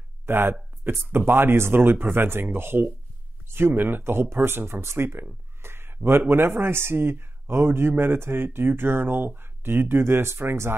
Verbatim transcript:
that it's the body is literally preventing the whole human, the whole person from sleeping. But whenever I see, oh, do you meditate? Do you journal? Do you do this for anxiety?